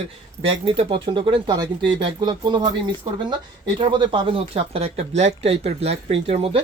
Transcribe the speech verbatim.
Bag নিতে পছন্দ করেন তারা কিন্তু এই ব্যাগগুলো কোনোভাবেই মিস করবেন না। এটার মধ্যে পাবেন হচ্ছে আপনারা একটা ব্ল্যাক টাইপের ব্ল্যাক প্রিন্টের মধ্যে